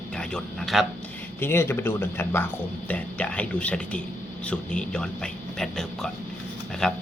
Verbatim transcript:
กายนนะครับทีนี้เราจะไปดูหนึ่งธันวาคมแต่จะให้ดูสถิติสูตรนี้ย้อนไปแผ่นเดิมก่อนนะครับ